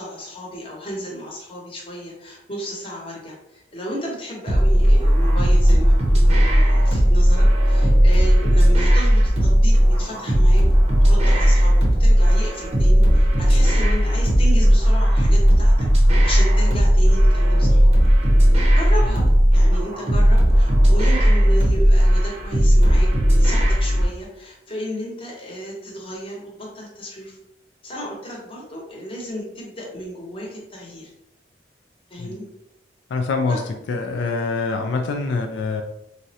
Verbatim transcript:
مع أصحابي أو هانزل مع أصحابي شوية نُص ساعة وارجع. لو أنت بتحب أوي الموبايل زي ما بتقول ويلفت نظرك، آآ لمّا تضبط التطبيق ويتفتح معاك وترد على أصحابك وترجع يقفل تاني، هتحس إن أنت عايز تنجز بسرعة الحاجات بتاعتك عشان ترجع تاني تكلم صحابك. جرّبها، يعني أنت جرّب ويمكن يبقى ده كويس معاك ويساعدك شوية في إن أنت آآ تتغيّر وتبطّل التسويف. بس أنا قُلت لك برضه لازم تبدأ من جواك التغيير، إمم. فاهمني؟ أنا فاهم بس. قصدِك. آآ عامةً آآ